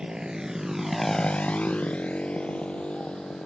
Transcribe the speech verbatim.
(no speech)